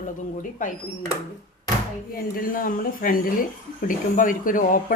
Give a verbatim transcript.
ഉള്ളതും കൂടി piping pipe എൻഡിൽ നിന്ന് നമ്മൾ ഫ്രണ്ടിൽ പിടിക്കുമ്പോൾ അവർക്കൊരു ഓപ്പൺ